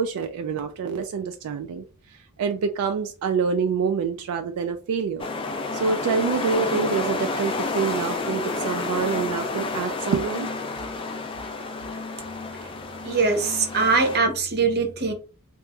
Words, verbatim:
closure even after a misunderstanding. It becomes a learning moment rather than a failure. So tell me, do you think there's a difference between laughing with someone and laughing at someone? Yes, I absolutely think